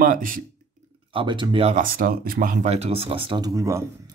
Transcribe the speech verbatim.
Ich arbeite mehr Raster, ich mache ein weiteres Raster drüber.